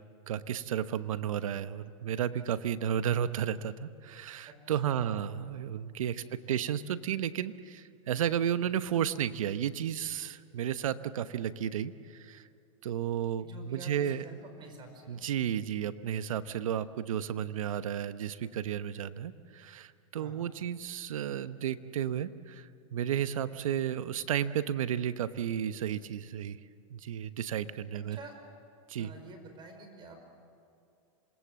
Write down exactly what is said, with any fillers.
का किस तरफ अब मन हो रहा है और मेरा भी काफ़ी इधर-उधर होता रहता था। तो हाँ, उनकी एक्सपेक्टेशंस तो थी लेकिन ऐसा कभी उन्होंने फ़ोर्स नहीं किया। ये चीज़ मेरे साथ तो काफ़ी लकी रही। तो कि जो भी मुझे आप डिसीज़न लो अपने हिसाब से लो। जी, जी, अपने हिसाब से लो, आपको जो समझ में आ रहा है, जिस भी करियर में जाना है। तो हाँ, वो हाँ। चीज़ देखते हुए मेरे हिसाब से उस टाइम पे तो मेरे लिए काफ़ी सही चीज़ रही। जी, डिसाइड करने में। अच्छा जी। अ, ये बताएँगे कि आप